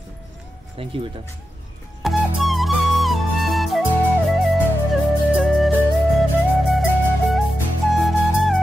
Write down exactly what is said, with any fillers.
Thank you बेटा।